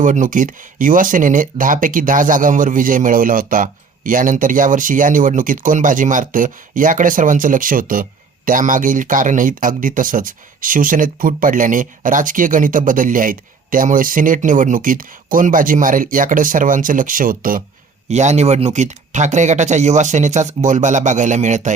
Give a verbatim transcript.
निवडणुकीत युवासेनेने दहा पैकी दहा जागांवर विजय मिळवला होता। यानंतर यावर्षी या निवडणुकीत कोण बाजी मारतं याकडे सर्वांचं लक्ष होतं। त्यामागील कारणही अगदी तसंच, शिवसेनेत फूट पडल्याने राजकीय गणितं बदलली आहेत। त्यामुळे सिनेट निवडणुकीत कोण बाजी मारेल याकडे सर्वांचं लक्ष होतं। या निवडणुकीत ठाकरे गटाच्या युवा सेनेचाच बोलबाला बघायला मिळत आहे।